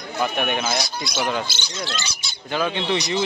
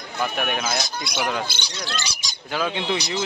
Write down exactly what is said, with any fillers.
বাচ্চা দেখেন আর অ্যাক্টিভ কতটা আছে, ঠিক আছে। এছাড়াও কিন্তু হিউজ